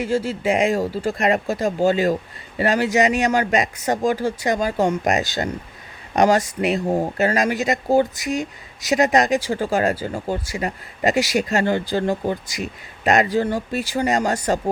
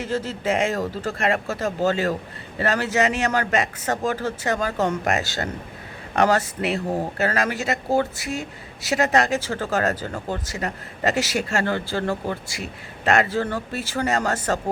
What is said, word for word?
যদি দেয়ও, দুটো খারাপ কথা বলেও, কিন্তু আমি জানি আমার ব্যাক সাপোর্ট হচ্ছে আমার কম্প্যাশন, আমার স্নেহ। কারণ আমি যেটা করছি সেটা তাকে ছোট করার জন্য করছি না, তাকে শেখানোর জন্য করছি। তার জন্য পিছনে আমার সাপোর্ট